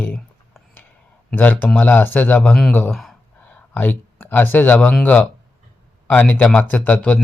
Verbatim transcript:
जर तुम्हाला असेच अभंग ऐक असेच अभंग आणि त्यामागचे तत्त्वज्ञान